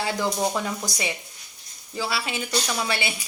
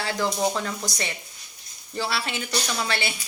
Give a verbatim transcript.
Adobo ko ng puset. Yung aking inutosang mamalengke.